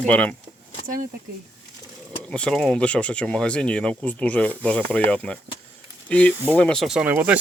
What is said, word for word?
беремо. Це не такий. Ну, все одно він дешевше, ніж в магазині, і на вкус дуже даже приємний. І були ми з Оксаною в Одесі.